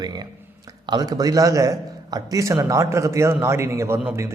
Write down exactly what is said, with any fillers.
அதுக்கு பதிலாக அட்லீஸ்ட் அந்த நாட்டு ரகத்தையாவது நாடி நீங்கள் வரணும் அப்படிங்கிறது